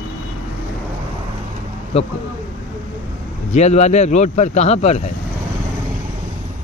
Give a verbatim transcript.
तो जेल वाले रोड पर कहाँ पर है?